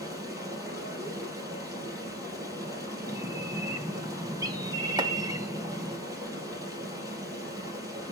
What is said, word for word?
(no speech)